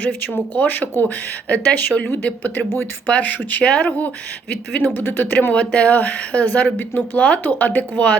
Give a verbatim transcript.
споживчому кошику, те, що люди потребують в першу чергу, відповідно будуть отримувати заробітну плату адекватну.